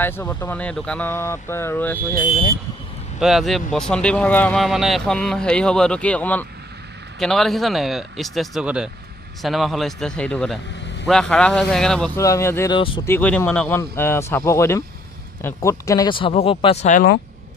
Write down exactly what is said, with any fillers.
আইছো বৰ্তমানে দোকানত ৰৈ আছো হেৰি পিনে তো আজি বসন্তী ভাগৰ আমাৰ মানে এখন হেৰি হ'ব এটো কি অকমান কেনেকুৱা দেখিছ নে ষ্টেজ জগতে সিনেমা হল ষ্টেজ হেইটো কৰে পুৰা খাৰা হৈ আছে এখানে বস্তু আমি আজি ছুটি কৰি দিম মানে অকমান চাপ কৰি দিম কোট কেনেকে চাপ কো পাই চাই লওঁ